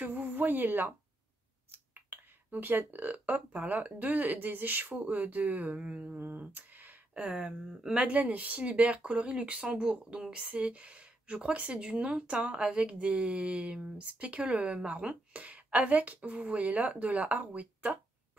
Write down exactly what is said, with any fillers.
que vous voyez là. Donc il y a, euh, hop, par là, deux des écheveaux euh, de euh, euh, Madeleine et Philibert, coloris Luxembourg. Donc c'est, je crois que c'est du non-teint avec des speckles marrons. Avec, vous voyez là, de la Arouetta